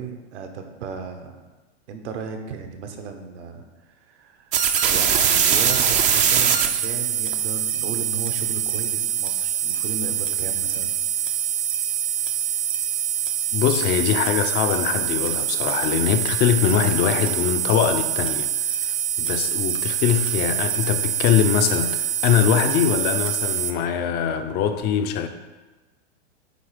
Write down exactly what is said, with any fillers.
آه طب آه انت رايك يعني مثلا آه، يعني واحد مثلا كان يقدر نقول ان هو شغله كويس في مصر المفروض انه يقبض كام مثلا؟ بص، هي دي حاجة صعبة إن حد يقولها بصراحة، لأن هي بتختلف من واحد لواحد ومن طبقة للتانية. بس وبتختلف يعني أنت بتتكلم مثلا أنا لوحدي، ولا أنا مثلا ومعايا مراتي مشغل